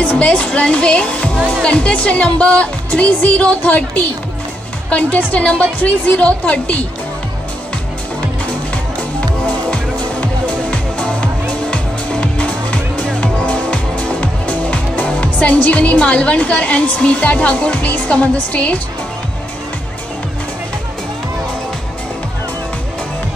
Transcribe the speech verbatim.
Best runway, contestant number three zero thirty. Contestant number three zero thirty. Sanjeevani Malvankar and Smita Thakur, please come on the stage.